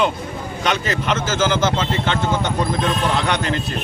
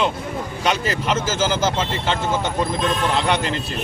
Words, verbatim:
কালকে ভারতীয় জনতা পার্টি কার্যকর্তা কর্মীদের উপর আঘাত এনেছে।